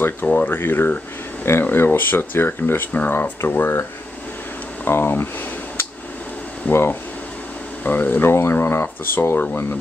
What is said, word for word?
like the water heater, and it will shut the air conditioner off to where um, well uh, it'll only run off the solar when the